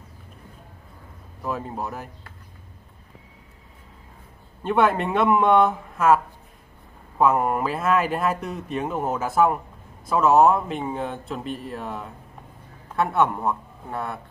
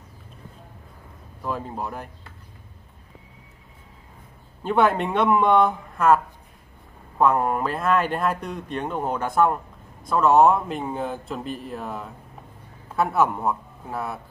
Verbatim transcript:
Rồi mình bỏ đây. Như vậy mình ngâm uh, hạt khoảng mười hai đến hai mươi tư tiếng đồng hồ đã xong. Sau đó mình uh, chuẩn bị uh, khăn ẩm hoặc là